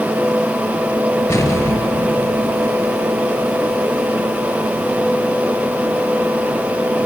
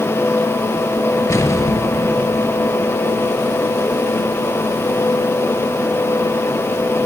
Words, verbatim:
(no speech)